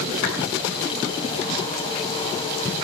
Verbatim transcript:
(no speech)